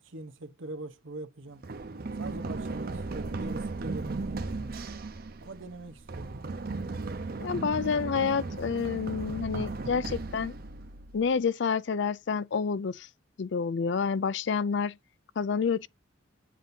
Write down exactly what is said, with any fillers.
İki yeni sektöre başvuru yapacağım. Sadece başlamak istiyorum. Gerisi gelir. Ama denemek istiyorum. Ya bazen hayat e, hani gerçekten neye cesaret edersen o olur gibi oluyor. Yani başlayanlar kazanıyor